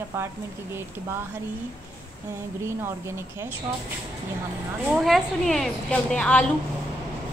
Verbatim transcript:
Apartment के gate के बाहर ही ग्रीन ऑर्गेनिक है शॉप, यहाँ वो है। सुनिए क्या बोलते हैं, आलू